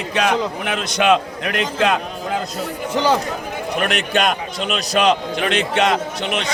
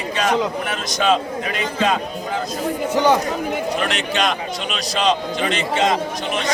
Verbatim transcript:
পনেরোশো ষোলোশো ষোলোশো ষোলোশো ষোলোশো